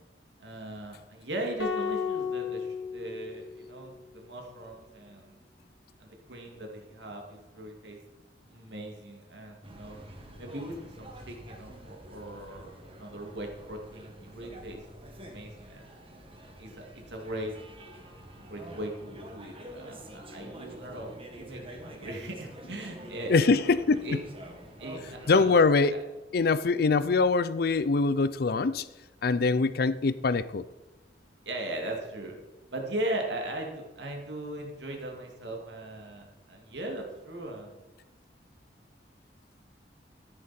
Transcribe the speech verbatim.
Uh, yeah, it is delicious. The, the, sh- the you know the mushrooms and and the cream that they have is really tastes amazing. And you know maybe with some chicken or, or, or another whey protein, it really tastes amazing. And it's a, it's a great great way to to eat. Uh, I I I don't know. It makes me hungry. Yeah, it, it, Don't uh, worry. In a few in a few hours, we, we will go to lunch, and then we can eat paneco. Yeah, yeah, that's true. But yeah, I, I do I do enjoy that myself, uh, and yeah, that's true. Uh,